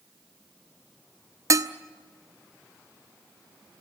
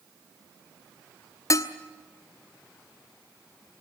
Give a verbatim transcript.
(no speech)